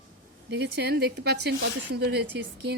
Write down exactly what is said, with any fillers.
দেখেছেন, দেখতে পাচ্ছেন কত সুন্দর হয়েছে স্কিন।